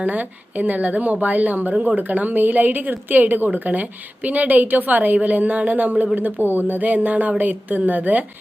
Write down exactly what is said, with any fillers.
ആണ് എന്നുള്ളത് മൊബൈൽ നമ്പറും കൊടുക്കണം, മെയിൽ ഐ ഡി കൃത്യമായിട്ട് കൊടുക്കണേ. പിന്നെ ഡേറ്റ് ഓഫ് അറൈവൽ, എന്നാണ് നമ്മൾ ഇവിടുന്ന് പോകുന്നത്, എന്നാണ് അവിടെ എത്തുന്നത്,